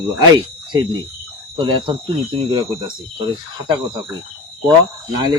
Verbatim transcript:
এই সেদিন তোর এখন তুমি তুমি করে কইতাছি তোর হাঁটা কথা কই ক নাহলে